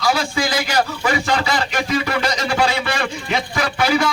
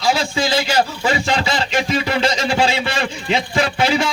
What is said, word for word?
അവസ്ഥയിലേക്ക് ഒരു സർക്കാർ എത്തിയിട്ടുണ്ട് എന്ന് പറയുമ്പോൾ എത്ര പരിതാപ